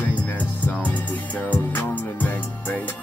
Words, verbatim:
sing that song, cause Carol's on the next page.